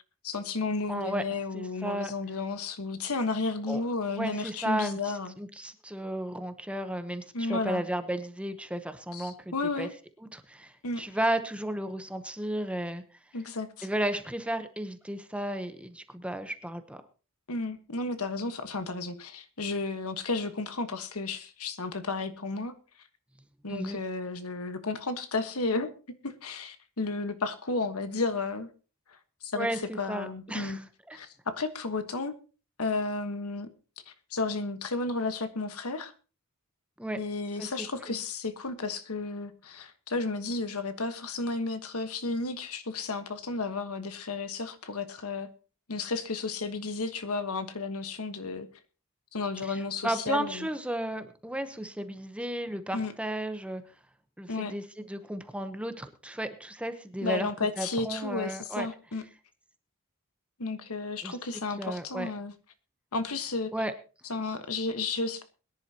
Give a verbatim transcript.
Sentiment Ah ouais, mauvais c'est ou mauvaise ça. ambiance ou tu sais, un On arrière-goût, heu, une ouais, c'est amertume ça, une petite bizarre. une petite, heu, rancœur, heu, même si tu vas pas la Voilà. verbaliser ou tu vas faire semblant que tu Ouais, es ouais. passé outre, Mmh. tu vas toujours le ressentir et et Exact. voilà, je préfère éviter ça et et du coup, bah, je parle pas. Mmh. Non, mais tu as raison, enfin enfin, tu as raison. Je en tout cas, je comprends parce que j c'est un peu pareil pour moi. Mmh Donc mh. heu, je je comprends tout à fait, heu, le le parcours, on va dire, heu, c'est vrai que Ouais, c'est c'est ça. pas mmh. Après pour autant, hem, genre j'ai une très bonne relation avec mon frère Ouais, et ça ça je c'est trouve que cool. c'est cool parce que, tu vois, je me dis, j'aurais pas forcément aimé être fille unique. Je trouve que c'est important d'avoir, heu, des frères et sœurs pour être, heu, ne serait-ce que sociabiliser, tu vois? Avoir un peu la notion de ton environnement Bah, plein social de et choses, heu, ouais, sociabiliser, le Mmh. partage, heu, le fait Ouais. d'essayer de comprendre l'autre, tout ouais, tout ça, c'est des Bah, valeurs que tu l'empathie et tout, apprends, ouais, heu, c'est ouais. ça. Mmh. Donc heu, je Je trouve que sais c'est que ouais. important, heu, en plus, heu, Ouais. enfin, j'ai je s